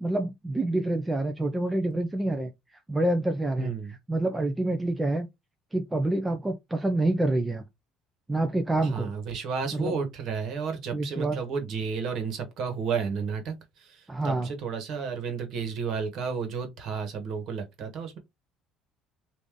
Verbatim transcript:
मतलब big difference से आ रहे हैं, छोटे मोटे डिफरेंस से नहीं आ रहे हैं, बड़े अंतर से आ रहे हैं. हम्म मतलब अल्टीमेटली क्या है कि पब्लिक आपको पसंद नहीं कर रही है अब, ना आपके काम को. हाँ, विश्वास वो मतलब उठ रहा है, और जब से विश्वास. मतलब वो जेल और इन सब का हुआ है ना नाटक, तब हाँ से थोड़ा सा अरविंद केजरीवाल का वो जो था, सब लोगों को लगता था उसमें